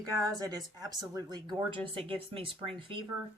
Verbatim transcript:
You guys, it is absolutely gorgeous. It gives me spring fever.